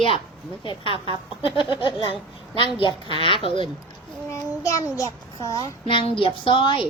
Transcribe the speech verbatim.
เรียบไม่ใช่ภาพครับนั่งนั่งเหยียดขาเขาเอิญนั่งย่ำเหยียดขานั่งเหยียบซ้อย